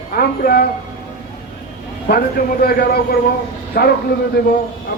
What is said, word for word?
আমরা স্থানীয় সমুদায় ঘেরাও করবো, স্মারকলিপি দেব।